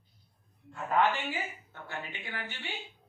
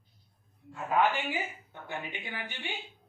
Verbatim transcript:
हटा देंगे तब काइनेटिक एनर्जी भी